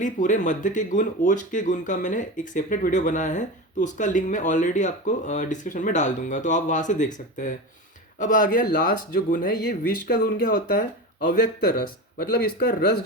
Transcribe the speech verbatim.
पूरे मध्य के गुण, ओज के गुण का मैंने एक सेपरेट वीडियो बनाया है, तो उसका लिंक मैं ऑलरेडी आपको डिस्क्रिप्शन में डाल दूंगा, तो आप वहाँ से देख सकते हैं। अब आ गया लास्ट जो गुण है, ये विष का गुण क्या होता है? अव्यक्त रस, मतलब इसका रस